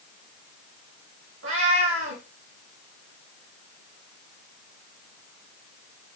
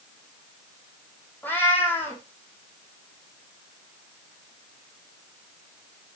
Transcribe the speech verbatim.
(no speech)